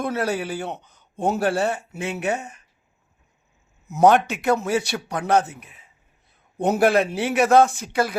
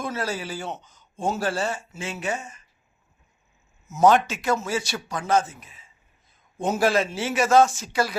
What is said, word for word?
சூழ்நிலையிலையும் உங்களை நீங்கள் மாட்டிக்க முயற்சி பண்ணாதீங்க. உங்களை நீங்கள் தான் சிக்கல்கள்